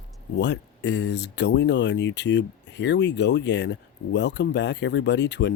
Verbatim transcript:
What is going on, YouTube? Here we go again. Welcome back, everybody, to another